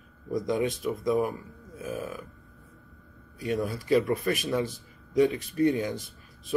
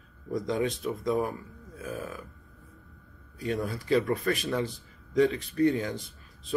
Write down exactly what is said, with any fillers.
with the rest of the uh, you know healthcare professionals, their experience.